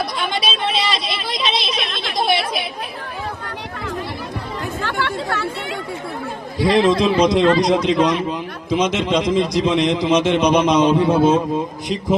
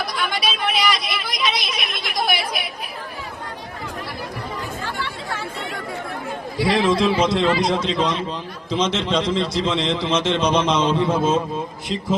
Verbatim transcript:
আমাদের মনে আজ একই ধারায় এসে মিলিত হয়েছে। হে নতুন পথের অভিযাত্রীগণ, তোমাদের প্রাথমিক জীবনে তোমাদের বাবা মা, অভিভাবক, শিক্ষক